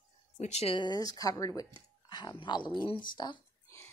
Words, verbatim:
which is covered with um, Halloween stuff.